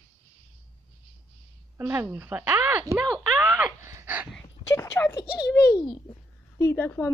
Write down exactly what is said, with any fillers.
I'm having fun. Ah! No! Ah! You just tried to eat me! Be back for